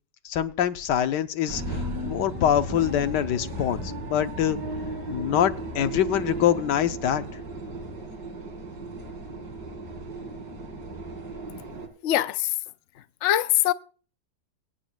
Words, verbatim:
Sometimes silence is more powerful than a response, but uh, not everyone recognize that. Yes, I